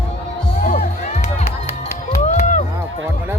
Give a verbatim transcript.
อ้าวปอนมาแล้ว